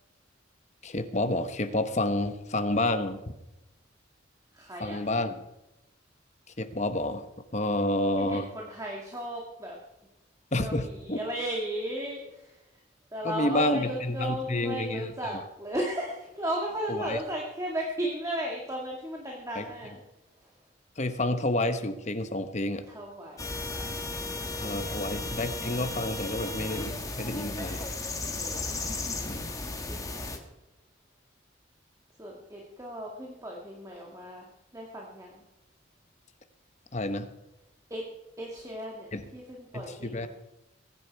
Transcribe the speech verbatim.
เคป๊อปหรอเคป๊อปฟังฟังบ้างใครอ่ะฟังบ้างเคป๊อปหรอเออเห็นคนไทยชอบแบบเกาหลีอะไรอย่างงี้แต่เราก็มีบ้างเป็นเป็นก็บางเพลงอะไรเงี้ยไม่รู้จักเลยเราไม่ค่อยรู้จักรู้ทวายจักแค่แบ็คพิงค์นั่นแหละตอนนั้นที่มันดังๆอ่ะแบ็คพิงเคยฟังทวายอยู่เพลงสองเพลงอ่ะเท่าไหร่เออทวายแบ็คพิงก็ฟังแต่ก็แบบไม่ได้ไม่ได้อินขนาดนั้นส่วนเอ็ดก็เพิ่งปล่อยเพลงใหม่ออกมาได้ฟังยังอะไรนะเอ็ดเอ็ดเชียร์เนี่ยเอ็ดที่เพิ่งปเอ็ดล่อยเพลงชีแรน